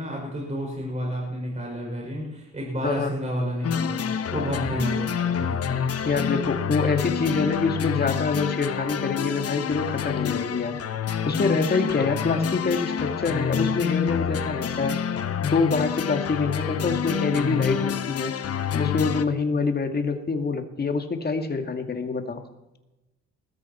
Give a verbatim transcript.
अभी तो दो सिम वाला आपने निकाला है वेरिएंट, एक बारह हाँ सिम वाला निकाला है, तो बहुत बढ़िया। यार देखो वो ऐसी चीज़ है ना कि उसको ज़्यादा अगर छेड़खानी करेंगे तो भाई फिर वो खत्म हो जाएगी यार। उसमें रहता ही क्या है, प्लास्टिक का स्ट्रक्चर है, अब उसमें हेयर जेल जैसा रहता है, तो बाहर से प्लास्टिक नहीं करता, उसमें एल ई डी लाइट लगती है, उसमें वो जो महीन वाली बैटरी लगती है वो लगती है, अब उसमें क्या ही छेड़खानी करेंगे बताओ।